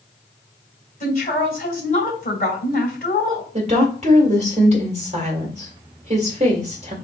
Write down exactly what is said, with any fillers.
Then Charles has not forgotten after all." The doctor listened in silence, his face